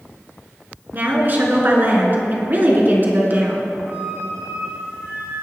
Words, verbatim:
Now we shall go by land and really begin to go down.